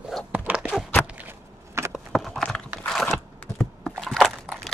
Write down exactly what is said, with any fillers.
(no speech)